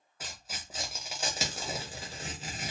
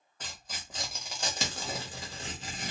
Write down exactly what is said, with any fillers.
(no speech)